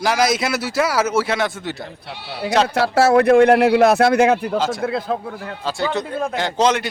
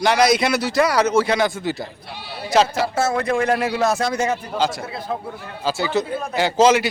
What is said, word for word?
না না এখানে দুইটা আর ওইখানে আছে দুইটা, চারটা। ওই যে ওই লাইনে গুলো আছে আমি দেখাচ্ছি দর্শকদেরকে সব করে দেখাচ্ছি। আচ্ছা একটু কোয়ালিটি